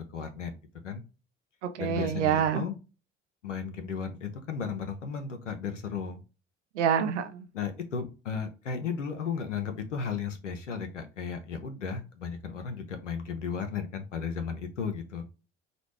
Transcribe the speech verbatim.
ke warnet gitu kan. Dan Oke, biasanya itu ya. main game di warnet itu kan bareng-bareng temen tuh, Kak, biar seru. Ya, heeh. Nah itu, eee, kayaknya dulu aku nggak nganggep itu hal yang spesial deh, Kak, kayak ya udah kebanyakan orang juga main game di warnet kan pada zaman itu gitu.